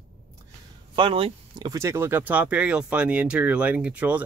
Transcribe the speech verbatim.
Finally, if we take a look up top here, you'll find the interior lighting controls.